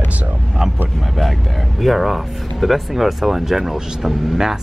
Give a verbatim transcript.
So I'm putting my bag there. We are off. The best thing about Acela in general is just the massive